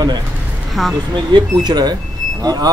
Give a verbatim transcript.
है हाँ। उसमें ये पूछ रहा है कि